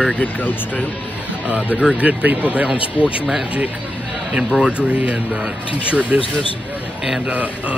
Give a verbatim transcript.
Very good coach too. Uh, they're good people. They own Sports Magic embroidery and uh, t-shirt business, and uh, uh,